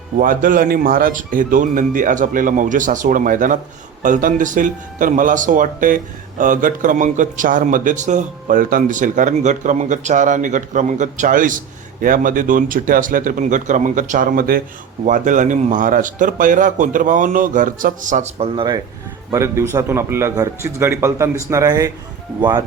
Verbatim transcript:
वादळ आणि महाराज हे दोन नंदी आज आपल्याला मौजे सासवड मैदानात पळताना दिसेल, तर मला असं वाटतंय गट क्रमांक चारमध्येच पळताना दिसेल, कारण गट क्रमांक चार आणि गट क्रमांक चाळीस यामध्ये दोन चिठ्ठ्या असल्या तरी पण गट क्रमांक चारमध्ये वादळ आणि महाराज. तर पैरा कोणत्या भावानं घरचाच साच पळणार आहे. बरेच दिवसातून आपल्याला घरचीच गाडी पळताना दिसणार आहे. वाद